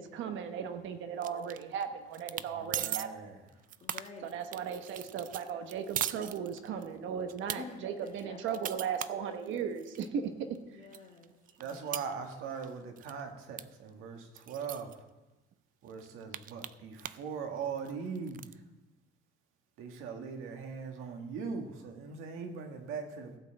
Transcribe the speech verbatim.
it's coming and they don't think that it already happened or that it's already happened. Right. So that's why they say stuff like, oh, Jacob's trouble is coming. No, it's not. Jacob been in trouble the last four hundred years. Yeah. That's why I started with the context in verse twelve, where it says, but before all these, they shall lay their hands on you. So, you know what I'm saying? He bring it back to the